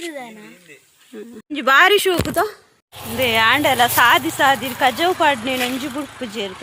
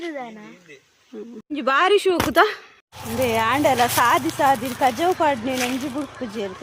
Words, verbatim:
ಬಾರಿ ಶೋಕುದ ಅಂದೆ ಆಂಡಲ ಸಾದಿ ಸಾದಿ ಕಜವು ಪಾಡ್ನೆ ನಂಜು ಬುಡ್ಪು ಜೇರ್ತ